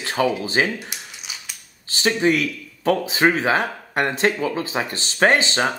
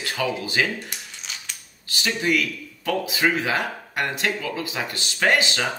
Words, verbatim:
holes in, stick the bolt through that, and then take what looks like a spacer